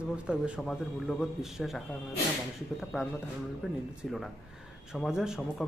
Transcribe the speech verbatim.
ব্যবস্থা ও সমাজের মূল্যবোধ, বিশ্বাস, আকাঙ্ক্ষা, মানসিকতা, প্রাণ ধারণারূপে ছিল না। সমাজের সমকাম